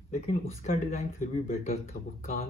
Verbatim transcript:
लेकिन उसका डिज़ाइन फिर भी बेटर था। वो कान